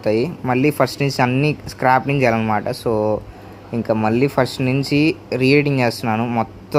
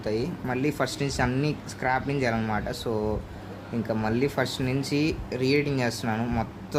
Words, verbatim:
అవుతాయి. మళ్ళీ ఫస్ట్ నుంచి అన్నీ స్క్రాపింగ్ చేయాలన్నమాట. సో ఇంకా మళ్ళీ ఫస్ట్ నుంచి రీఎడిటింగ్ చేస్తున్నాను మొత్తం.